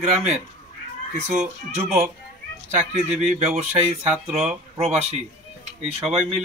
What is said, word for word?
গ্রামের কিছু যুবক, চাকরিজীবী, ব্যবসায়ী, ছাত্র, প্রবাসী এই সবাই মিলে